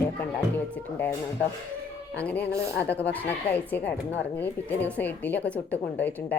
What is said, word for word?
ഒക്കെ ഉണ്ടാക്കി വെച്ചിട്ടുണ്ടായിരുന്നു കേട്ടോ. അങ്ങനെ ഞങ്ങൾ അതൊക്കെ ഭക്ഷണമൊക്കെ കഴിച്ച് കിടന്നുറങ്ങി. പിറ്റേ ദിവസം ഇഡ്ഡലിയൊക്കെ ചുട്ട് കൊണ്ടുപോയിട്ടുണ്ടായിരുന്നു.